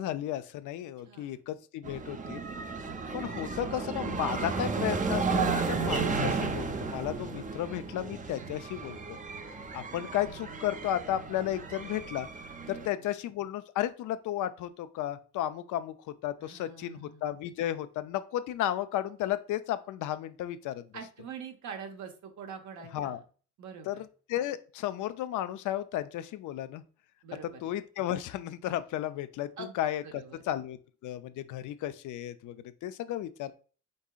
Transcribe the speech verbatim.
झाली असं नाही अ, अच्छा. की एकच ती भेट होती. पण होतं कसं ना माझा काही प्रयत्न असतो की तो माणूस मला तो मित्र भेटला मी त्याच्याशी बोलतो. आपण काय चूक करतो आता आपल्याला एक जण भेटला, तर त्याच्याशी बोलणं, "अरे तुला तो आठवतो का? तो अमुक-अमुक होता, तो सचिन होता, हां. विजय होता." नको ती नावं काढून त्याला तेच आपण दहा मिनिटं विचारत बसतो. आठवणी काढत बसतो कोणा-कोणाच्या. हां. तर बरोबर. ते समोर जो माणूस आहे त्यांच्याशी बोला ना. आता बरोबर. तो इतक्या वर्षानंतर आपल्याला भेटलाय. "तू काय अगदी आहे? कसं बरोबर. चालू आहे तुझं? म्हणजे घरी कसे आहेत?" वगैरे ते सगळं विचार